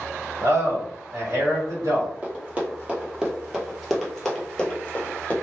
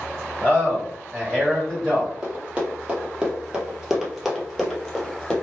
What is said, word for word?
Oh, the hair of the dog.